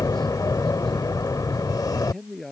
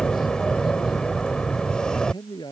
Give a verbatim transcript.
Henry